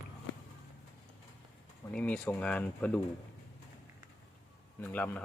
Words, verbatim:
วันนี้มีส่งงานประดู่หนึ่งลำนะครับ